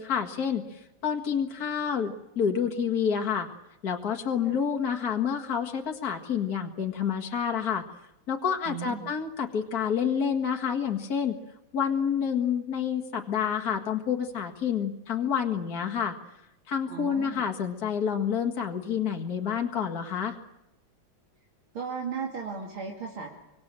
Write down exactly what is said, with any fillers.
ค่ะเช่นตอนกินข้าวหรือดูทีวีอะค่ะแล้วก็ชมลูกนะคะเมื่อเขาใช้ภาษาถิ่นอย่างเป็นธรรมชาติอะค่ะแล้วก็อาจจะตั้งกติกาเล่นๆนะคะอย่างเช่นวันหนึ่งในสัปดาห์ค่ะต้องพูดภาษาถิ่นทั้งวันอย่างเงี้ยค่ะทางอ๋อ คุณนะคะสนใจลองเริ่มจากวิธีไหนในบ้านก่อนเหรอคะ ก็น่าจะลองใช้ภาษา